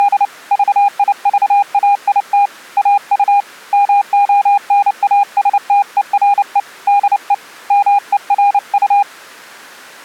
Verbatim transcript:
(no speech)